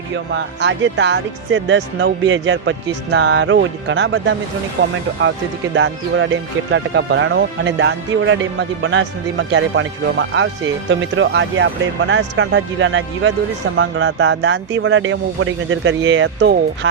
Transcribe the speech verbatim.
આજે તારીખ છે દસ નવ બે હજાર પચીસના રોજ ઘણા બધા મિત્રોની કોમેન્ટો આવતી હતી કે દાંતીવાડા ડેમ કેટલા ટકા ભરાણો અને દાંતીવાડા ડેમમાંથી બનાસ નદીમાં ક્યારે પાણી છોડવામાં આવશે। તો મિત્રો આજે આપણે બનાસકાંઠા જિલ્લાના જીવાદોરી સમાન ગણાતા દાંતીવાડા ડેમ ઉપર એક નજર કરીએ તો